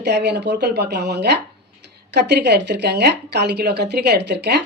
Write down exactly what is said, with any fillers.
தேவையான பொருட்கள் பார்க்கலாம் வாங்க. கத்திரிக்காய் எடுத்திருக்கேங்க, கால் கிலோ கத்திரிக்காய் எடுத்திருக்கேன்.